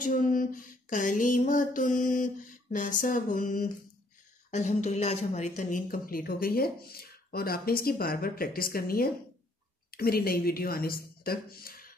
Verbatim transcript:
कलिमतुन नसबुन। अल्हम्दुलिल्लाह आज हमारी तनवीन कंप्लीट हो गई है और आपने इसकी बार बार प्रैक्टिस करनी है मेरी नई वीडियो आने तक।